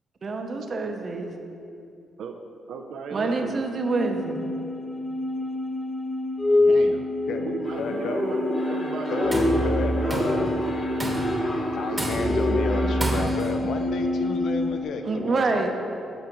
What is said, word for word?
We don't do Thursdays. Oh, I'm sorry. Monday, Tuesday, Wednesday. Damn. Yeah, we might have covered. Monday, Tuesday, Wednesday. Right.